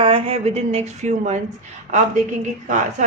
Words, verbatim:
है with in next few months. आप देखेंगे